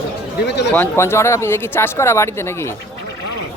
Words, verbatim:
পঞ্চান্ন টাকা পিস। কি চাষ করা বাড়িতে নাকি?